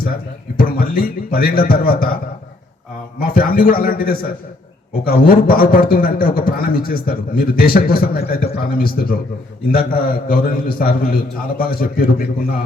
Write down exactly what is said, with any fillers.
Sir ఇప్పుడు మళ్ళీ పదేళ్ల తర్వాత మా ఫ్యామిలీ కూడా అలాంటిదే సార్. ఒక ఊరు బాగుపడుతుందంటే ఒక ప్రాణం ఇచ్చేస్తారు. మీరు దేశం కోసం ఎట్లయితే ప్రాణం ఇస్తున్నారు, ఇందాక గౌరవనీయులు సార్ వీళ్ళు చాలా బాగా చెప్పారు. మీకున్న